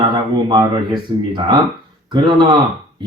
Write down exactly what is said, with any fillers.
라고 말을 했습니다. 그러나